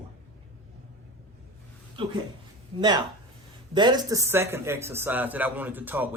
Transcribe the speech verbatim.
Okay, now that is the second exercise that I wanted to talk